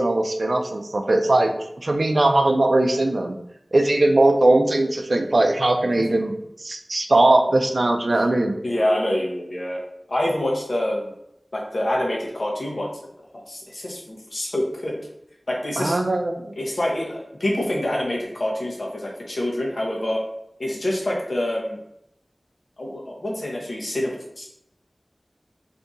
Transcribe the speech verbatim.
all the spin-offs and stuff. It's like, for me now, having not really seen them, it's even more daunting to think, like, how can I even start this now? Do you know what I mean? Yeah, I know you. Yeah, I even watched the like the animated cartoon ones. It's, it's just so good. Like this is, uh, it's like it, people think the animated cartoon stuff is like for children. However, it's just like the I wouldn't say necessarily cinema.